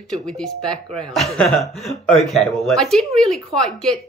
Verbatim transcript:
With this background. Okay, well, let's... I didn't really quite get